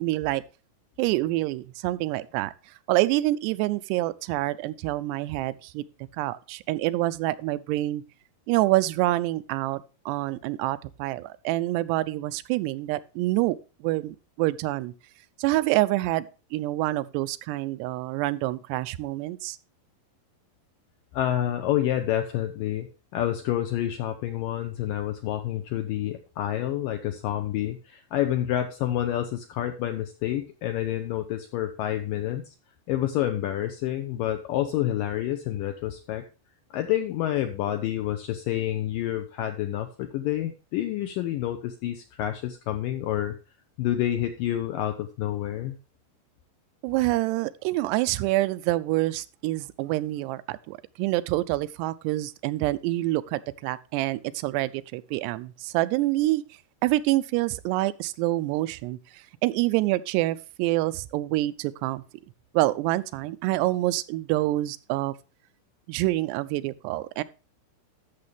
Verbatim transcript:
me like, hey, really? Something like that. Well, I didn't even feel tired until my head hit the couch. And it was like my brain, you know, was running out on an autopilot. And my body was screaming that, no, we're, we're done. So have you ever had, you know, one of those kind of random crash moments? Uh, oh yeah, definitely. I was grocery shopping once and I was walking through the aisle like a zombie. I even grabbed someone else's cart by mistake and I didn't notice for five minutes. It was so embarrassing, but also hilarious in retrospect. I think my body was just saying, "You've had enough for today." Do you usually notice these crashes coming or do they hit you out of nowhere? Well, you know, I swear the worst is when you're at work, you know, totally focused, and then you look at the clock and it's already three p m. Suddenly, everything feels like slow motion, and even your chair feels way too comfy. Well, one time I almost dozed off during a video call,